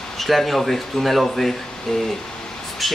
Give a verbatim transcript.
szklarniowych, tunelowych,